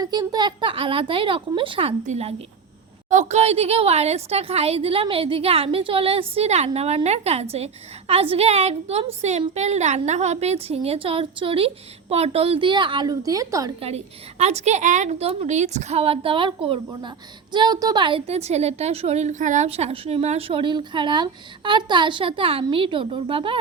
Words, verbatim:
কিন্তু একটা আলাদাই রকমের শান্তি লাগে। ওকে ওইদিকে ওয়ারেসটা খাইয়ে দিলাম, এদিকে আমি চলে এসেছি রান্নাবান্নার কাজে। আজকে একদম সিম্পল রান্না হবে, ঝিঙে চচ্চড়ি, পটল দিয়ে আলু দিয়ে তরকারি। আজকে একদম রিচ খাবার দাবার করব না, যেহেতু বাড়িতে ছেলেটার শরীর খারাপ, শাশুড়ি মার শরীর খারাপ, আর তার সাথে আমি, ডোডোর বাবা